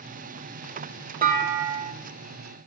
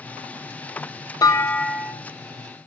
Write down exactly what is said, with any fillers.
(no speech)